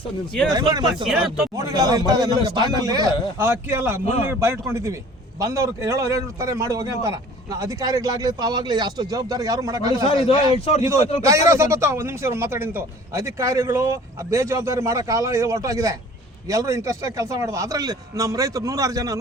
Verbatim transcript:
ಅಕ್ಕಿ ಅಲ್ಲ ಮುಳ್ಳು ಬೈ ಇಟ್ಕೊಂಡಿದ್ದೀವಿ. ಬಂದವ್ರು ಹೇಳೋರು ಹೇಳಿರ್ತಾರೆ ಮಾಡಿ ಹೋಗಿ ಅಂತಾರ. ಅಧಿಕಾರಿಗಳಾಗ್ಲಿ ತಾವಾಗ್ಲಿ ಅಷ್ಟು ಜವಾಬ್ದಾರಿ ಯಾರು ಮಾಡಕ್ಕಾಗಲ್ಲ. ಒಂದ್ ನಿಮಿಷ ಮಾತಾಡಿಂತು ಅಧಿಕಾರಿಗಳು ಬೇಜವಾಬ್ದಾರಿ ಮಾಡೋ ಕಾಲ ಹೊರಟಾಗಿದೆ. ಎಲ್ಲರೂ ಇಂಟ್ರೆಸ್ಟ್ ಆಗಿ ಕೆಲಸ ಮಾಡೋದು. ಅದರಲ್ಲಿ ನಮ್ಮ ರೈತರು ನೂರಾರು ಜನ